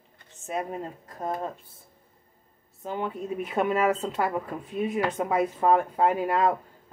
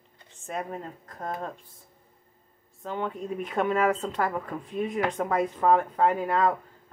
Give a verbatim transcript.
Seven of Cups. Someone can either be coming out of some type of confusion or somebody's finding out